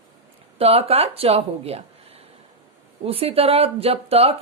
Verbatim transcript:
त का च हो गया। उसी तरह जब त